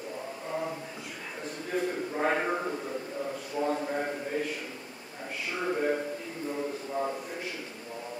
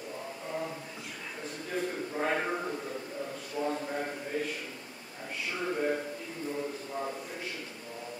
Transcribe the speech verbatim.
Um, as a gifted writer with a, a strong imagination, I'm sure that even though there's a lot of fiction involved,